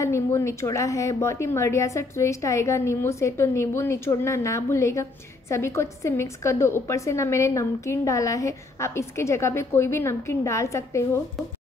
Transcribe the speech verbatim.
नींबू निचोड़ा है, बहुत ही मर्डिया सा टेस्ट आएगा नींबू से, तो नींबू निचोड़ना ना भूलेगा। सभी को अच्छे से मिक्स कर दो। ऊपर से ना मैंने नमकीन डाला है, आप इसके जगह पे कोई भी नमकीन डाल सकते हो।